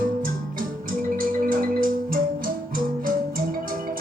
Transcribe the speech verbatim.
(no speech)